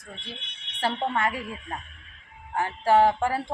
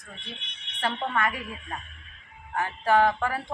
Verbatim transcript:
रोजी संप मागे घेतला. परंतु